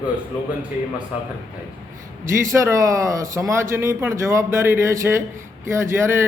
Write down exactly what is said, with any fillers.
Slogan છે એમાં સાર્થક થાય છે. જી સર, સમાજની પણ જવાબદારી રહે છે કે જ્યારે